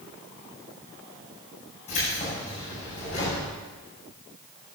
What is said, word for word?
(no speech)